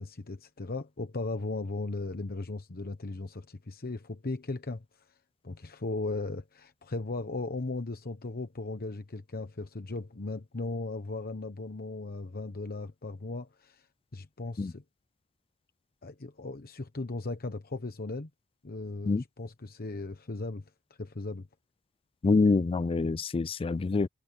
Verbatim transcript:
site, et cetera. Auparavant, avant le- l'émergence de l'intelligence artificielle, il faut payer quelqu'un. Donc, il faut euh, prévoir au, au moins deux cents euros pour engager quelqu'un à faire ce job. Maintenant, avoir un abonnement à vingt dollars par mois, je pense, euh, oh, surtout dans un cadre professionnel, euh, Mm. je pense que c'est faisable, très faisable. Oui, non, mais c'est c'est abusé.